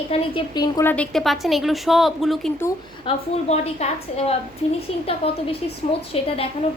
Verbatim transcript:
এখানে যে প্রিন্টগুলো দেখতে পাচ্ছেন এগুলো সবগুলো কিন্তু ফুল বডি কাজ, ফিনিশিংটা কত বেশি স্মুথ সেটা দেখানোর